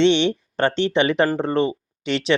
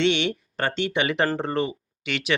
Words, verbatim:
ఇది ప్రతి తల్లిదండ్రులు, టీచర్స్